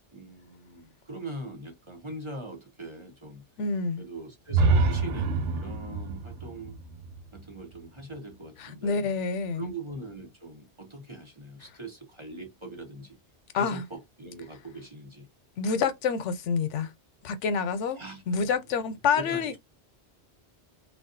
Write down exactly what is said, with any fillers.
음 그러면 약간 혼자 어떻게 좀 음. 그래도 스트레스를 푸시는 이런 활동 같은 걸 좀 하셔야 될 것 같은데 네. 그런 부분은 좀 어떻게 하시나요? 스트레스 관리법이라든지 아. 해소법 이런 거 갖고 계시는지. 무작정 걷습니다. 밖에 나가서 아. 무작정 빠르리 무작정.